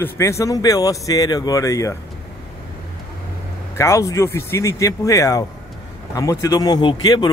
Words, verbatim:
Pensa num B O sério agora aí, ó. Caos de oficina em tempo real. Amortecedor Monroe quebrou.